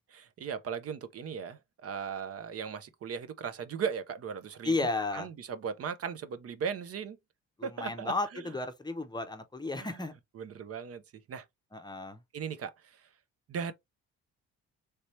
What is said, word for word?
Iya, apalagi untuk ini ya, eee, yang masih kuliah itu kerasa juga ya, Kak, dua ratus ribu kan Iya. bisa buat makan, bisa buat beli bensin. Lumayan banget itu dua ratus ribu buat anak kuliah. Bener banget sih. Nah, Heeh. ini nih, Kak, dat